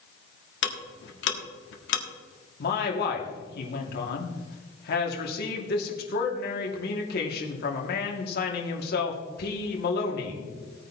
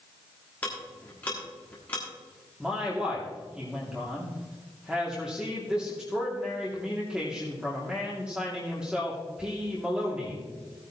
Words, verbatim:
"My wife," he went on, "has received this extraordinary communication from a man signing himself P. Maloney.